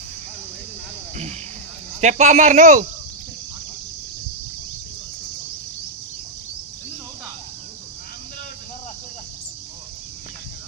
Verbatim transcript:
step అమ్మారు నువ్వు